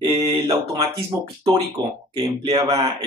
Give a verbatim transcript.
eh, el automatismo pictórico que empleaba